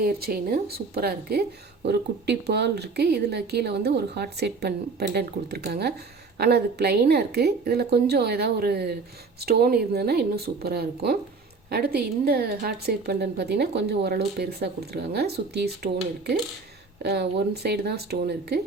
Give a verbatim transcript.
Year chain சூப்பராக இருக்குது. ஒரு குட்டி பேர்ல் இருக்குது. இதில் கீழே வந்து ஒரு ஹார்ட் செட் பென் பெண்டன்ட் கொடுத்துருக்காங்க. ஆனால் அது ப்ளைனாக இருக்குது. இதில் கொஞ்சம் ஏதாவது ஒரு ஸ்டோன் இருந்ததுன்னா இன்னும் சூப்பராக இருக்கும். அடுத்து இந்த ஹார்ட் செட் பெண்டன்ட் பார்த்திங்கன்னா கொஞ்சம் ஓரளவு பெருசாக கொடுத்துருக்காங்க. சுற்றி ஸ்டோன் இருக்குது. ஒன் சைடு தான் ஸ்டோன் இருக்குது.